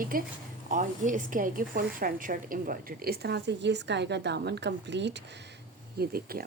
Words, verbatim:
ठीक है। और ये इसकी आएगी फुल फ्रंट शर्ट एम्ब्रॉयडर्ड। इस तरह से ये इसका आएगा दामन कंप्लीट। ये देखिए